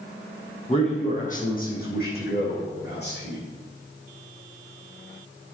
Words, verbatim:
"Where do your excellencies wish to go?" asked he.